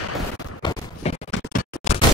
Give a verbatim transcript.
(no speech)